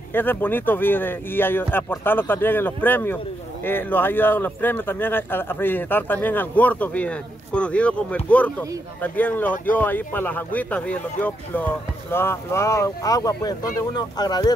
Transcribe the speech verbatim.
es bonito ver y aportarlo también en los premios. Eh, los ha ayudado en los premios también a, a felicitar también al Gordo, fíjense, conocido como el Gordo. También los dio ahí para las agüitas, fíjense, los dio, los, los, los agua, pues entonces uno agradece.